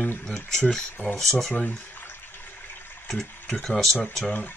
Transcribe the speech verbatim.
The truth of suffering, Dukkha Satya,